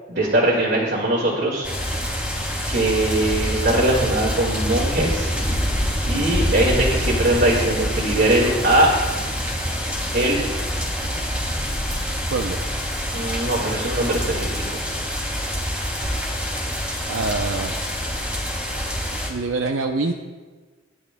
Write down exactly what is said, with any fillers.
de esta región en la que estamos nosotros, que está relacionada con monjes, y hay gente que siempre anda diciendo que lideren a el pueblo. No, pero es un nombre específico. Uh, liberen a Wii.